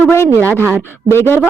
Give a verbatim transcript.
भाई निराधार बेघर व